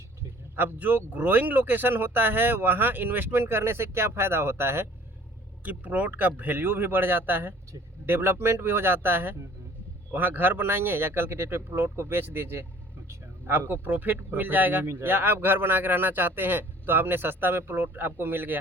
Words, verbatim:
अब जो growing location होता है वहाँ इन्वेस्टमेंट करने से क्या फ़ायदा होता है कि प्लॉट का वैल्यू भी बढ़ जाता है, डेवलपमेंट भी हो जाता है। वहाँ घर बनाएंगे या कल के डेट में प्लॉट को बेच दीजिए, आपको प्रॉफिट मिल जाएगा, या आप घर बना के रहना चाहते हैं तो आपने सस्ता में प्लॉट आपको मिल गया।